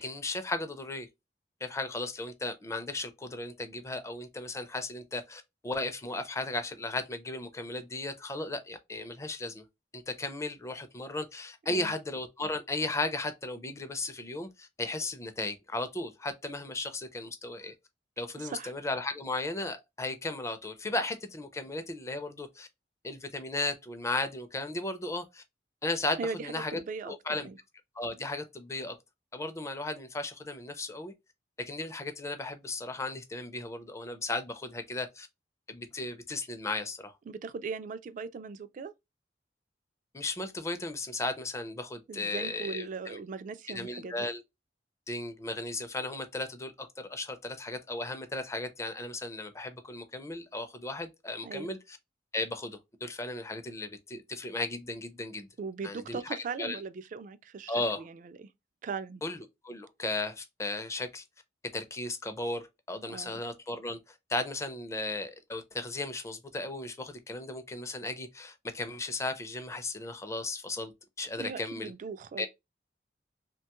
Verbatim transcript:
لكن مش شايف حاجة ضرورية، شايف حاجة خلاص لو أنت ما عندكش القدرة إن أنت تجيبها أو أنت مثلًا حاسس إن أنت واقف موقّف حياتك عشان لغاية ما تجيب المكملات ديّة خلا لأ، يعني ما لهاش لازمة، أنت كمّل، روح اتمرّن، أي إمم. حد لو اتمرّن أي حاجة حتى لو بيجري بس في اليوم هيحس بنتايج على طول، حتى مهما الشخص كان مستواه إيه، لو فضل صح. مستمر على حاجة معيّنة هيكمّل على طول. في بقى حتّة المكملات اللي هي برضه الفيتامينات والمعادن والكلام دي برضه آه، أنا ساعات أيوه باخد دي منها حاجات حاجات طبية أكتر، وفعلًا أيوه. بتفرق، آه، دي حاجات طبية أكتر، فبرضه ما الواحد ما ينفعش ياخدها من نَفْسه أوي، لكن دي من الحاجات اللي أنا باحب الصراحة عندي اهتمام بيها برضه أو أنا ب ساعات باخدها كده بت بتسند معايا الصراحة. بتاخد إيه يعني multi vitamins وكده؟ مش multivitamin بس م ساعات مثلًا باخد الزنك وال فيتامين والمغنيسيوم فيتامين والحاجات دي. د، زنك، مغنيسيوم، فعلًا هم التلاتة دول أكتر أشهر تلات حاجات أو أهم تلات حاجات يعني أنا مثلًا لمّا باحب آكل مكمل أو آخد واحد آآ أيوه. مكمل آآ باخدهم، دول فعلًا من الحاجات اللي بت تفرق معايا جدًا، جدًا، جدًا، يعني وبيدّوك دي من طاقة الحاجات فعلًا فعلًا والّا بيفرقوا معاك في الشكل آه. يعني والّا إيه؟ فعلًا. كُلّه، كُلّه ك ف كشكل، كتركيز، كpower أقدر مثلًا إن آه. أنا أتمرّن، ساعات مثلًا لو التغذية مش مضبوطة أوي مش باخد الكلام ده ممكن مثلًا آجي ما أكمّلش ساعة في الgym أحس إن أنا خلاص فصلت، مش قادر أيوه أكيد أكمّل بتدوخ، آه.